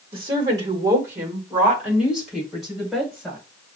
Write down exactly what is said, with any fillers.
The servant who woke him brought a newspaper to the bedside.